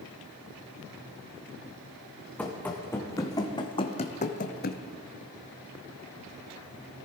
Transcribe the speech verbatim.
(no speech)